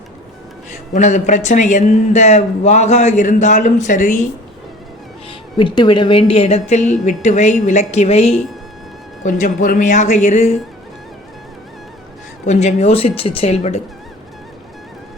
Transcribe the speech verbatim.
உனது பிரச்சனை எந்த வாக இருந்தாலும் சரி, விட்டுவிட வேண்டிய இடத்தில் விட்டுவை, விலக்கிவை. கொஞ்சம் பொறுமையாக இரு, கொஞ்சம் யோசித்து செயல்படு.